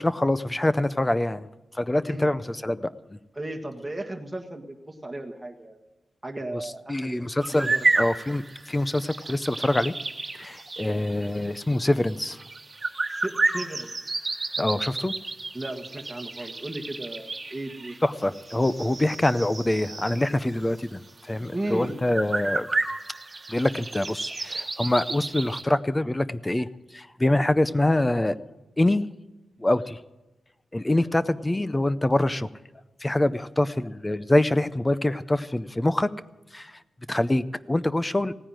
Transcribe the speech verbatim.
لك خلاص ما فيش حاجة تانية اتفرج عليها يعني، فدلوقتي متابع مسلسلات بقى. ايه طب ايه اخر مسلسل بتبص عليه ولا حاجه يعني؟ حاجه بص في اخدت مسلسل نظرك؟ اه في في مسلسل كنت لسه بتفرج عليه، آه اسمه سيفرنس. سيفرنس. اه شفته؟ لا ما سمعتش عنه خالص، قول لي كده ايه دنيته؟ تحفة. هو هو بيحكي عن العبودية، عن اللي احنا فيه دلوقتي ده، فاهم؟ اللي هو امم انت بيقول لك انت بص، هما وصلوا للاختراع كده، بيقول لك انت ايه، بيعمل حاجة اسمها اني واوتي. الاني بتاعتك دي اللي هو انت بره الشغل، في حاجة بيحطها في ال- زي شريحة موبايل كده، بيحطها في في مخك، بتخليك وانت جوه الشغل